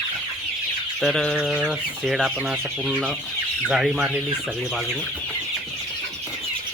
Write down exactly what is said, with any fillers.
तर शेड आपण असं पूर्ण जाळी मारलेली सगळी बाजूने.